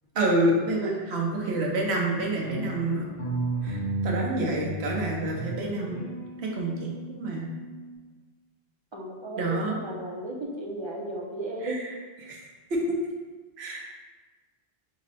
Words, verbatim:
Ừ, bé b hông, có khi là bé năm, bé này bé năm rồi. Tao đoán vậy, cỡ này là phải bé năm, thấy còn trẻ mà. Ờ, thôi để tao Đó. vào bàn mấy cái chuyện dại dột với em.